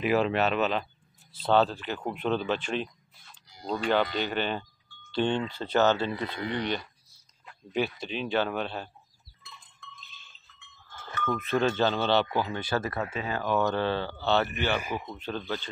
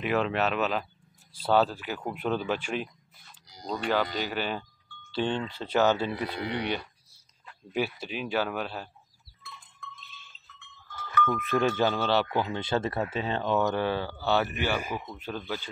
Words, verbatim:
और म्यार वाला, साथ इसके खूबसूरत बछड़ी, वो भी आप देख रहे हैं तीन से चार दिन की सुई हुई है। बेहतरीन जानवर है, खूबसूरत जानवर आपको हमेशा दिखाते हैं और आज भी आपको खूबसूरत बछड़ी